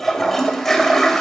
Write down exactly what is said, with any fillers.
(no speech)